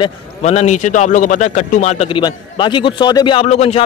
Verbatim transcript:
वरना नीचे तो आप लोगों को पता है कट्टू माल तकरीबन। बाकी कुछ सौदे भी आप लोगों को